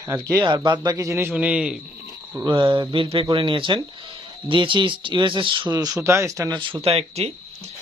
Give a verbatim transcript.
আর কি। আর বাদ বাকি জিনিস উনি বিল পে করে নিয়েছেন। দিয়েছি ইউএসএস সুতা, স্ট্যান্ডার্ড সুতা একটি,